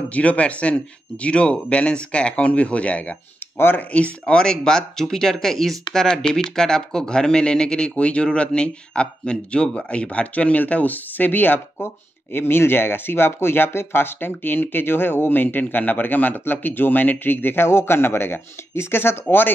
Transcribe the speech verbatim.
Zero percent zero balance का account भी हो जाएगा। और इस और एक बात, जुपिटर का इस तरह डेबिट कार्ड आपको घर में लेने के लिए कोई ज़रूरत नहीं, आप जो वर्चुअल मिलता है उससे भी आपको ये मिल जाएगा। सिर्फ आपको यहाँ पे फर्स्ट टाइम टेन के जो है वो मेंटेन करना पड़ेगा, मतलब कि जो मैंने ट्रिक देखा है वो करना पड़ेगा। इसके साथ और